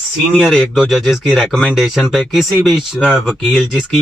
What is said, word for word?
senior एक दो जजेस की रिकमेंडेशन पे किसी भी वकील जिसकी